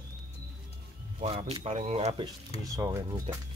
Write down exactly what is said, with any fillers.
Wah, apik, paling apik bisa kan nyidak.